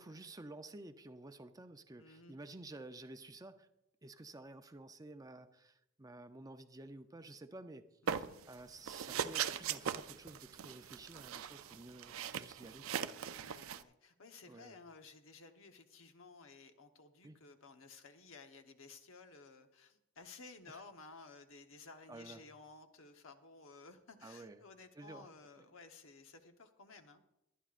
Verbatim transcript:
faut juste se lancer et puis on voit sur le tas parce que Mmh mh. imagine j'a j'avais su ça, est-ce que ça aurait influencé ma ma mon envie d'y aller ou pas? Je sais pas, mais Mmh. heu, ça fait aussi un peu quelque chose de trop réfléchi, hein, des fois c'est mieux juste y aller. Ouais, c'est vrai, Ouais. hein, j'ai déjà lu effectivement et entendu Oui. que, bah, en Australie, il y a il y a des bestioles, heu, assez énormes, hein, heu, des des Oh araignées là là. géantes, enfin bon, heu, Ah ouais, je te honnêtement, jure. heu, ouais, c'est ça fait peur quand même, hein.